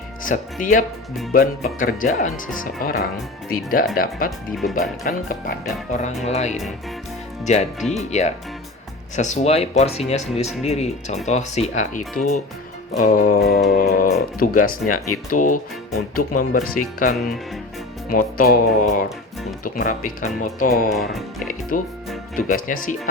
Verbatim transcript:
Setiap beban pekerjaan seseorang tidak dapat dibebankan kepada orang lain. Jadi ya sesuai porsinya sendiri-sendiri. Contoh si A itu eh, tugasnya itu untuk membersihkan motor, untuk merapikan motor, yaitu tugasnya si A.